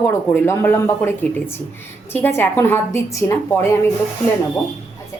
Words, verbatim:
বড় করে লম্বা লম্বা করে কেটেছি। ঠিক আছে, এখন হাত দিচ্ছি না, পরে আমি এগুলো খুলে নেব। আচ্ছা,